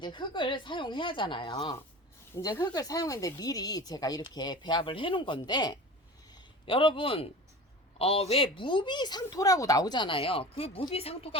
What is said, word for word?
이제 흙을 사용해야 하잖아요. 이제 흙을 사용했는데 미리 제가 이렇게 배합을 해 놓은 건데, 여러분 어, 왜 무비상토라고 나오잖아요. 그 무비상토가